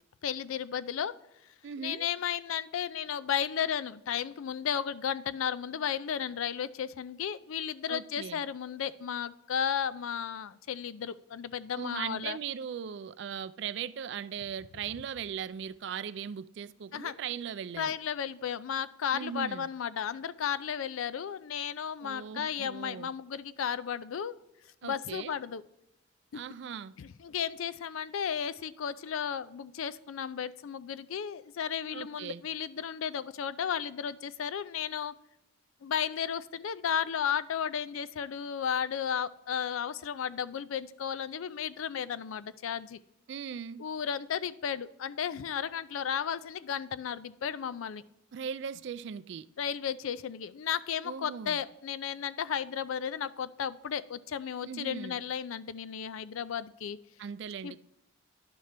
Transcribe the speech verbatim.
పెళ్లి తిరుపతిలో హుహు. నేనేమైందంటే నేను బయలుదేరాను. టైంకి ముందే ఒక గంటన్నర ముందు బయలుదేరాను రైల్వే స్టేషన్‌కి. ఓకే. వీళ్ళిద్దరొచ్చేసారు ముందే. మా అక్క, మా చెల్లి ఇద్దరు. అంటే పెద్దమ్మ ఓహ్! వాళ్ళ అంటే మీరు ఆహ్, ప్రైవేట్ అంటే ట్రైన్‌లో వెళ్లారు. మీరు కార్ ఇవేం బుక్ చేసుకోకుండా అహా! ట్రైన్‌లో వెళ్లారు. ట్రైన్‌లో వెళ్ళిపోయాం. మాకు కార్లు హుహు. పడవనమాట. అందరూ కార్‌లో వెళ్లారు. నేను, మా అక్క, ఈ ఓహో! అమ్మాయి మా ముగ్గురికి కారు పడదు. Bus okay. పడదు. ఆహా! ఇంకేం చేసామంటే ఏసీ కోచ్‌లో బుక్ చేసుకున్నాం బెడ్స్ ముగ్గురికి. సరే వీళ్ళు ఓకే. ముందు వీళ్ళిద్దరు ఉండేది ఒక చోట. వాళ్ళిద్దరొచ్చేసారు. నేను బయలుదేరి వస్తుంటే దారిలో ఆటో వాడేం చేసాడు, వాడు ఆహ్, ఆహ్, అవసరం వాడు డబ్బులు పెంచుకోవాలని చెప్పి మీటర్ మీదనమాట ఛార్జీ. హ్మ్. ఊరంతా తిప్పాడు. అంటే అరగంటలో రావాల్సింది గంటన్నర తిప్పాడు మమ్మల్ని. రైల్వే స్టేషన్‌కి. రైల్వే స్టేషన్‌కి. నాకేమో ఓహో! కొత్తే. నేనేందంటే హైదరాబాద్ అనేది నాకు కొత్త అప్పుడే వచ్చాం. మేము వచ్చి హుహు. రెండు నెలలయిందంటే నేను ఈ హైదరాబాద్‌కి. అంతేలెండి. ఇప్